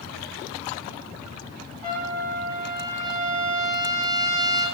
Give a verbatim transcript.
(no speech)